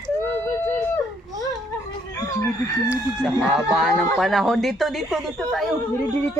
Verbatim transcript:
Sa haba ng panahon. Dito, dito, dito tayo. Dito, dito.